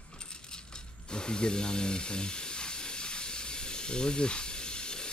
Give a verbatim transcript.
if you get it on anything. So we're just